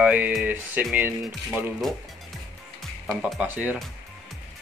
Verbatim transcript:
ay semen malulo, pampapasir.